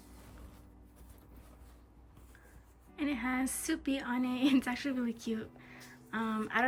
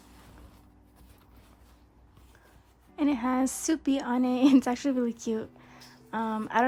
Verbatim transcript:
And it has Soupy on it. It's actually really cute. Um, I don't